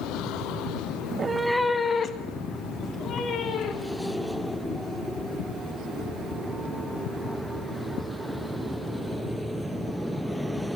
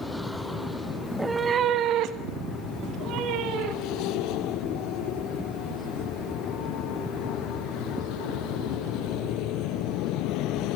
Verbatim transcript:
(no speech)